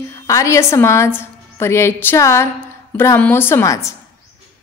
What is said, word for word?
आर्य समाज, पर्याय चार ब्राह्मो समाज।